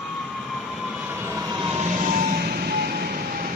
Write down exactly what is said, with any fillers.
(no speech)